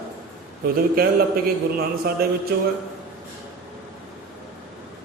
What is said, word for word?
ਉਦੋਂ ਵੀ ਕਹਿਣ ਲੱਗ ਪਏ ਕਿ ਗੁਰੂ ਨਾਨਕ ਸਾਡੇ ਵਿੱਚੋਂ ਹੈ।